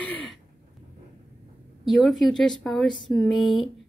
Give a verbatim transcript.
Your future spouse may